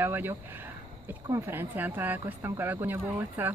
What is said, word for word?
vagyok. Egy konferencián találkoztam Galagonya Bohóccal,